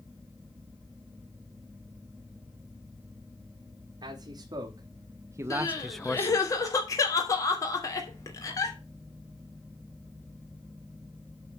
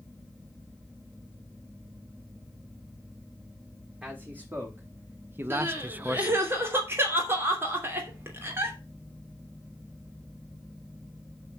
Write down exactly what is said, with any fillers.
As he spoke, he lashed his horses. Oh, God!